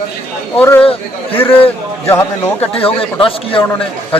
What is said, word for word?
और फिर जहाँ पे लोग इकट्ठे हो गए, प्रोटेस्ट किया उन्होंने।